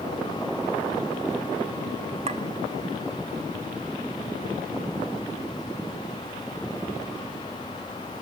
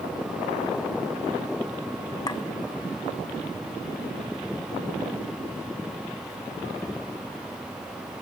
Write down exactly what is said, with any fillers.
(no speech)